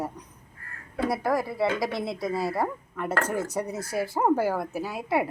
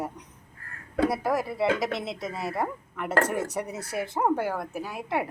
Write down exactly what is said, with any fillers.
എന്നിട്ട് ഒരു രണ്ട് മിനിറ്റ് നേരം അടച്ചു വെച്ചതിന് ശേഷം ഉപയോഗത്തിനായിട്ട് എടുക്കാം.